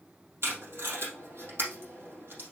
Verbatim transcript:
(no speech)